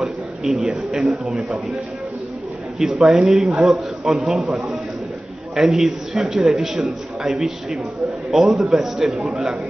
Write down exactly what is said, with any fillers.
India and homeopathic. His pioneering work on homeopathy and his future editions, I wish him all the best and good luck.